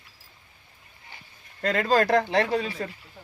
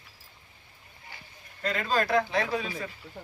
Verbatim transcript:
ఏ red bye ఎట్రా line కొద్దిగా sir